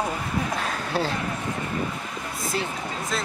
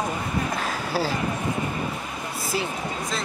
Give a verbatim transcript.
Cinco.